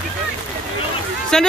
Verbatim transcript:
Send it.